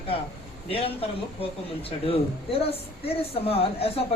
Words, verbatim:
నిరంతరము కోపముంచడు. There is there is someone ऐसा